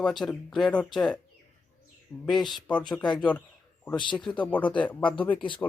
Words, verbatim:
পাচ্ছেন গ্রেড হচ্ছে বিশ পঞ্চকে একজন কোনো স্বীকৃত বোর্ড হতে মাধ্যমিক স্কুল